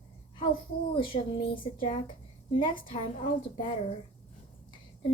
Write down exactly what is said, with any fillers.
"How foolish of me," said Jack. "Next time I'll do better."